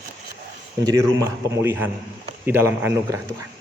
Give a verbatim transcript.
menjadi rumah pemulihan di dalam anugerah Tuhan.